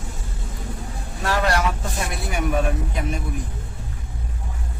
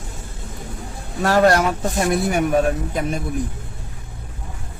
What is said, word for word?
না ভাই আমার তো ফ্যামিলি মেম্বার, আমি কেমনে বলি?